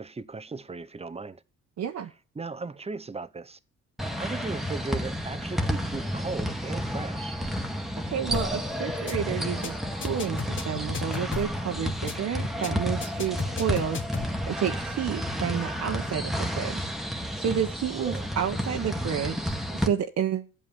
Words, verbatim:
A few questions for you, if you don't mind. Yeah. Now, I'm curious about this. How does a refrigerator actually keep food cold and fresh? Okay, well, a refrigerator uses cooling systems or liquid-covered refrigerant that moves through coils and takes heat from the outside of the fridge. So this heat moves outside the fridge, so the